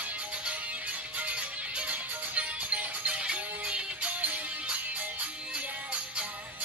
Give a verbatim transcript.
(no speech)